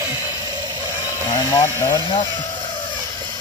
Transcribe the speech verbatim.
Một đợt nhóc